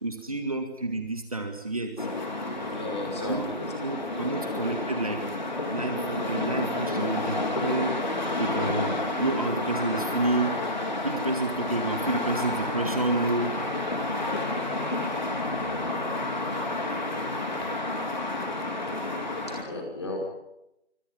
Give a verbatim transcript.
we still not feel the distance yet. Yeah, Some people so say we're not connected like live live virtually that where we can know how the person is feeling. If the person is talking, we can feel the person's depression. yeah, you know,